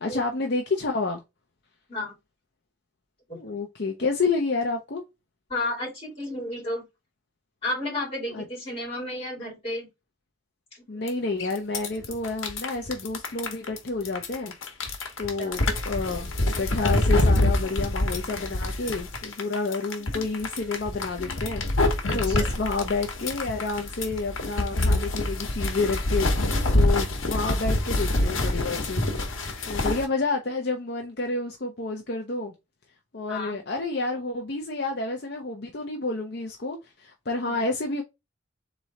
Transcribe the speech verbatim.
अच्छा, आपने देखी छावा? हाँ। ओके, कैसी लगी यार आपको? हाँ, अच्छी थी मूवी तो। आपने कहाँ पे देखी थी, अच्छा, सिनेमा में या घर पे? नहीं नहीं यार, मैंने तो हम ना ऐसे दोस्त लोग इकट्ठे हो जाते हैं तो अच्छा। अ, इकट्ठा से सारा बढ़िया माहौल सा बना के पूरा रूम को ही सिनेमा बना देते हैं। तो उस वहाँ बैठ के आराम से अपना खाने पीने की चीज़ें रख के तो वहाँ बैठ के देखते हैं बढ़िया से। तो बढ़िया मज़ा आता है जब मन करे उसको पॉज कर दो। और हाँ। अरे यार, हॉबी से याद है, वैसे मैं हॉबी तो नहीं बोलूँगी इसको, पर हाँ ऐसे भी